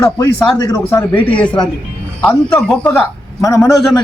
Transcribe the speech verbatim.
పోయి సార్ దగ్గర ఒకసారి భేటీ చేసి రండి. అంత గొప్పగా మన మనోజ్ అన్న